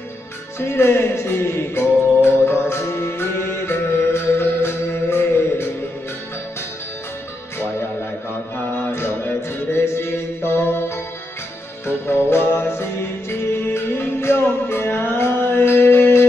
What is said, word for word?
시래시 고다시래我要来到他用的一个行动，不过我是真勇行的。